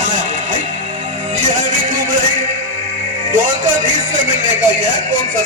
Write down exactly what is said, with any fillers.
ये है विष्णु में द्वारकाधीश से मिलने का यह कौन सा